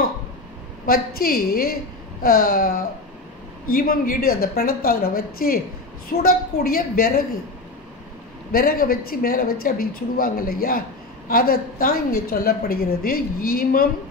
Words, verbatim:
வச்சு ஈமம் ஈடு அந்த பிணத்தை அதில் வச்சு சுடக்கூடிய விறகு விறகை வச்சு மேலே வச்சு அப்படி சுடுவாங்க இல்லையா, அதைத்தான் இங்கே சொல்லப்படுகிறது. ஈமம்